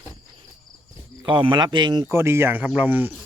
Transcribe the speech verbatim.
ก็มารับเองก็ดีอย่างครับเรา